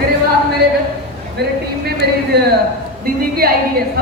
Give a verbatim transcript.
मेरे बाद मेरे मेरे टीम में मेरी दीदी की आईडी है।